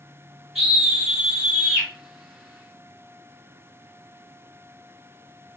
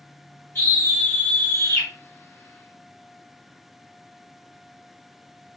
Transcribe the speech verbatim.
(no speech)